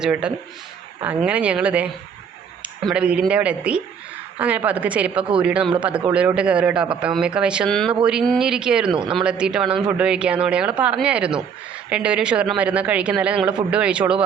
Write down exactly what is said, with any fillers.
ചേട്ടൻ. അങ്ങനെ ഞങ്ങളിതേ നമ്മുടെ വീടിൻ്റെ അവിടെ എത്തി. അങ്ങനെ പതുക്കെ ചെരുപ്പൊക്കെ ഊരിയിട്ട് നമ്മൾ പതുക്കെ ഉള്ളിലോട്ട് കയറി കേട്ടോ. പപ്പ മമ്മിയൊക്കെ വിശന്ന് പൊരിഞ്ഞിരിക്കുമായിരുന്നു. നമ്മൾ എത്തിയിട്ട് വേണം ഫുഡ് കഴിക്കാമെന്നോടെ ഞങ്ങൾ പറഞ്ഞായിരുന്നു. രണ്ടുപേരും ഷുഗറിന് മരുന്ന് കഴിക്കുന്നതല്ലേ, നിങ്ങൾ ഫുഡ് കഴിച്ചോളൂ